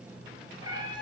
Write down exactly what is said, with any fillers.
(no speech)